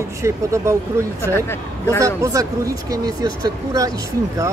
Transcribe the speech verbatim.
Dzisiaj podobał króliczek. Poza, poza króliczkiem jest jeszcze kura i świnka.